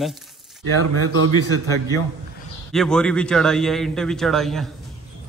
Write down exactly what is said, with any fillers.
यार मैं तो अभी से थक गया हूँ। ये बोरी भी चढ़ाई है, ईंटें भी चढ़ाई हैं।